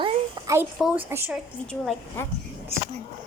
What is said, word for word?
I post a short video like that. This one.